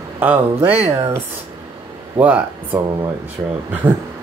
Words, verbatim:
Unless... What? Someone might show up.